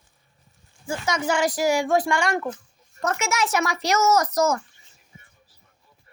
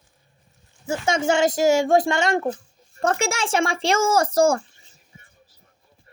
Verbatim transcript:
Так, зараз восьма ранку. Прокидайся, мафіосо!